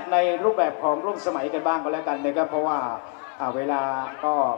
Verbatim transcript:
ในรูปแบบของร่วมสมัยกันบ้างก็แล้วกันนะครับเพราะว่าเวลาก็